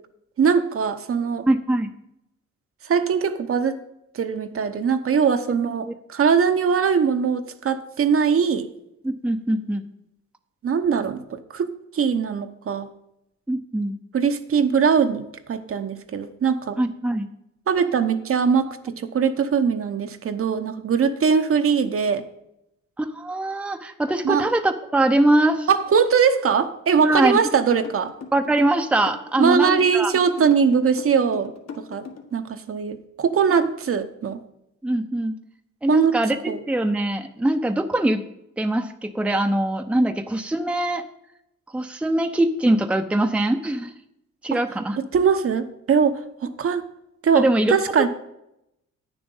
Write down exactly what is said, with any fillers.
なんか、その、はいはい。最近結構バズってるみたいで、なんか要はその、体に悪いものを使ってない、うんうんうんうん。なんだろう、これクッキーなのか、うんうん。クリスピーブラウニーって書いてあるんですけど、なんか、はいはい。食べたらめっちゃ甘くてチョコレート風味なんですけど、なんかグルテンフリーで、ああ、私これ食べま、たことありまあ、す。本当ですか？え、わかりはい。ました、どれか。わかりました。あの、マーガなんか、リンショートニング不使用とか、なんかそういう、ココナッツの、うんうん。え、ココナなんかあッツ粉。れですよね。なんかどこに売ってますっけこれ、あの、なんだっけ、コスメ、コスメキッチンとか売ってません？違うかあ、売っな。てます？え、わかん、であ、でもも、いろんなと確かに、